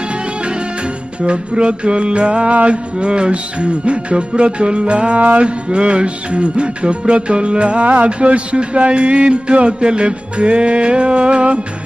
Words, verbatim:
Το πρώτο λάθος σου, το πρώτο λάθος σου, το πρώτο λάθος σου θα είναι το τελευταίο.